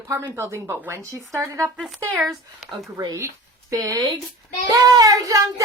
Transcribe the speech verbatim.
apartment building, but when she started up the stairs, a great big bear, bear jumped